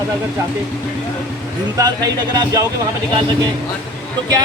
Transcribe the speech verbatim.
अगर चाहते भीमताल साइड अगर आप जाओगे वहाँ पे निकाल सके तो क्या